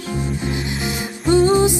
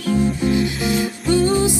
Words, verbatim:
不